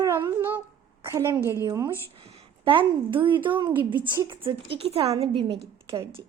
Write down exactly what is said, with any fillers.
Programda kalem geliyormuş. Ben duyduğum gibi çıktık. İki tane BİM'e gittik önce.